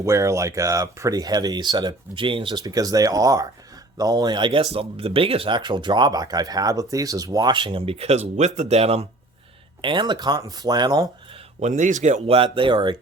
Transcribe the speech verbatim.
wear like a pretty heavy set of jeans just because they are. The only, I guess, the, the biggest actual drawback I've had with these is washing them, because with the denim and the cotton flannel, when these get wet, they are